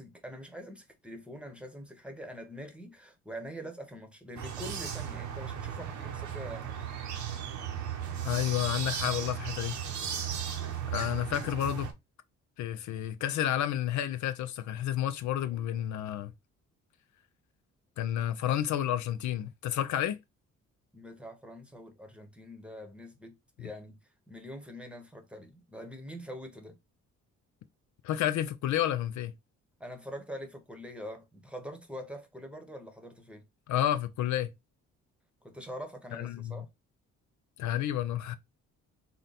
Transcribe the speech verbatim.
انا مش عايز امسك التليفون، انا مش عايز امسك حاجه، انا دماغي وعينيا لازقه في الماتش، لان كل ثانيه انت مش هتشوف واحد بيمسك. ايوه عندك حق والله في الحته دي. انا فاكر برضو في في كاس العالم النهائي اللي فات يا اسطى، كان حته ماتش برضو بين آه، كان فرنسا والارجنتين، انت اتفرجت عليه؟ بتاع فرنسا والارجنتين ده بنسبه يعني مليون في المية انا اتفرجت عليه، ده مين مين فوته ده؟ اتفرجت عليه فين، في الكليه ولا كان فين؟ انا اتفرجت عليه في الكليه. اه انت حضرت في وقتها في الكليه برضو ولا حضرت فين؟ اه في الكليه. كنتش اعرفك انا لسه، كان صح. تقريبا اه.